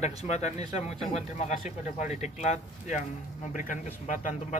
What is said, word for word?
Pada kesempatan ini saya mengucapkan terima kasih pada Vali Diklat yang memberikan kesempatan tempat